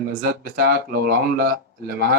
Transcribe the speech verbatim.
المزاد بتاعك لو العملة اللي معاك